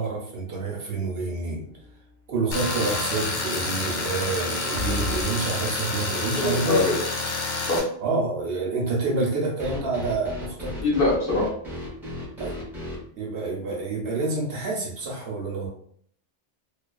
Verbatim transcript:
اعرف انت رايح فين وجاي منين. كل خطوه احساس اللي مش عارف. اه يعني انت تقبل كده الكلام ده على مختار؟ اكيد لا بصراحه. طيب، يبقى يبقى يبقى لازم تحاسب، صح ولا لا؟